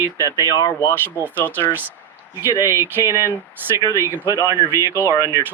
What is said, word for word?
that they are washable filters. You get a K and N sticker that you can put on your vehicle or on your